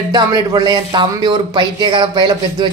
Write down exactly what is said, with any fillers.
Dominate பண்ணல. என் தம்பி ஒரு பைத்தியக்கார பையில பெத்து